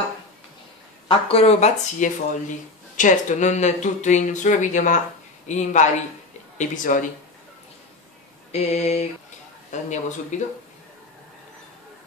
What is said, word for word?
acrobazie folli. Certo, non tutto in un solo video, ma in vari episodi. E andiamo subito.